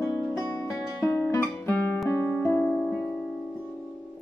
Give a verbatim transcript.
(no speech)